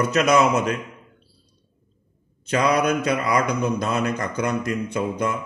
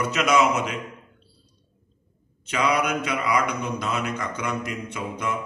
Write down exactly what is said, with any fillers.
वरच्या डावामध्ये चार आणि चार आठ आणि दोन दहा आणि एक अकरा आणि तीन चौदा